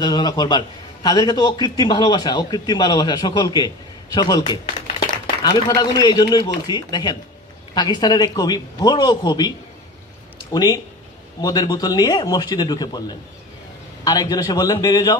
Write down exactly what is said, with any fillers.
করবার, তাদেরকে তো অকৃত্রিম ভালোবাসা, অকৃত্রিম ভালোবাসা সকলকে সকলকে আমি কথাগুলো এই জন্যই বলছি। দেখেন, পাকিস্তানের এক কবি, বড় কবি, উনি মদের বোতল নিয়ে মসজিদে ঢুকে পড়লেন, আর একজন এসে বললেন বেরিয়ে যাও।